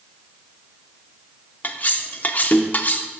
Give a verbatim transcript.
(no speech)